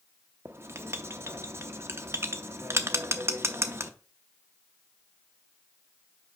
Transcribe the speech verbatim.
(no speech)